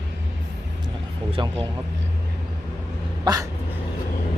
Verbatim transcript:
อู่ช่างพงครับไป